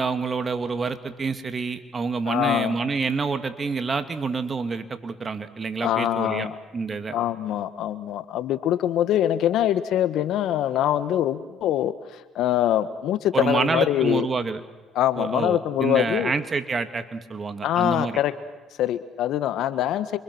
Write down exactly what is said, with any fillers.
அவங்களோட ஒரு வருத்தத்தையும் சரி, அவங்க மன ஆ. மன எண்ண ஓட்டத்தையும் எல்லாத்தையும் கொண்டு வந்து உங்ககிட்ட குடுக்குறாங்க இல்லைங்களா? ஆ. பேச்சு வழியா இந்த இத. ஆமா, ஆமா. அப்படி குடுக்கும்போது எனக்கு என்ன ஆயிடுச்சு அப்படின்னா, நான் வந்து ரொம்ப அ மூச்சு ஒரு மன திணறல் மாரி அழுத்தம் உருவாகுது. ஒ ஆமா. ஓ! மன அழுத்தம் இந்த உருவாகி ஆங்சைட்டி அட்டாக்ன்னு சொல்லுவாங்க. ஆ அந்த மாரி. கரெக்ட். சரி. அதுதான். அந்த ஆங்சைட்டி